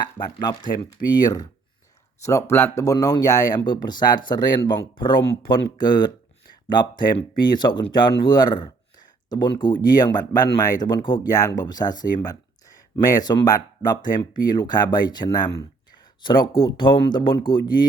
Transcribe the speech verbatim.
บัดดอบเทมปีร์สระปลัดตะบนน้องใหญ่อำเภอปราสาทเสรียนบองพรมพลเกิดดอบเทมปีสกันจรเวอร์ตะบนกุเยียงบัดบ้านใหม่ตะบนโคกยางบัดปราสาทซีมบัดแม่สมบัติดอบเทมปีลูกคาใบชะนำสระกุทมตะบนกุเยี